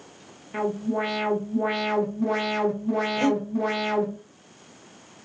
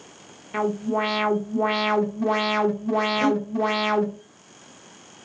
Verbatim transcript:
Wow, wow, wow, wow, wow.